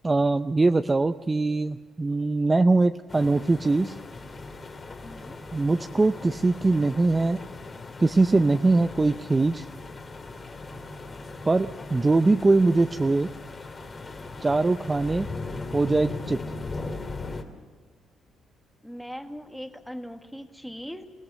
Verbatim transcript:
अ, ये बताओ कि हम्म, मैं हूं एक अनोखी चीज। मुझको किसी की नहीं है, किसी से नहीं है कोई खींच। पर जो भी कोई मुझे छुए, चारों खाने हो जाए चित। मैं हूँ एक अनोखी चीज।